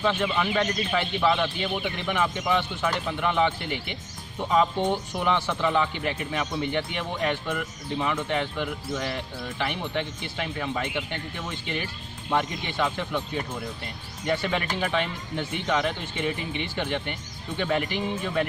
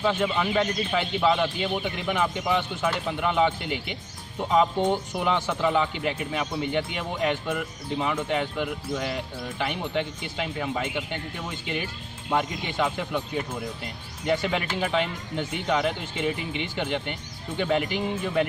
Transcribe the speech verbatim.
पास जब अनवैलिडेटेड फाइल की बात आती है वो तकरीबन आपके पास कोई साढ़े पंद्रह लाख से लेके तो आपको सोलह सत्रह लाख की ब्रैकेट में आपको मिल जाती है। वो एज़ पर डिमांड होता है, एज़ पर जो है टाइम होता है कि किस टाइम पे हम बाई करते हैं, क्योंकि वो इसके रेट मार्केट के हिसाब से फ्लक्चुएट हो रहे होते हैं। जैसे बैलेटिंग का टाइम नज़दीक आ रहा है तो इसके रेट इंक्रीज़ कर जाते हैं, क्योंकि बैलेटिंग जो